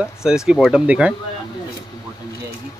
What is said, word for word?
Sir इसकी bottom दिखाएं। Bottom भी आएगी